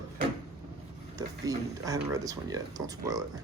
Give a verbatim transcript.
The Fiend. I haven't read this one yet. Don't spoil it.